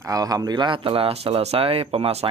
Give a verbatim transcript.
Alhamdulillah telah selesai pemasangan